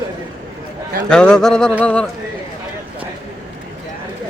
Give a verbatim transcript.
দাঁড়া দাঁড়া দাঁড়া দাঁড়া